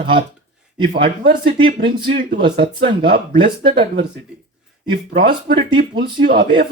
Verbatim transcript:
heart. If adversity brings you into a satsanga, bless that adversity. If prosperity pulls you away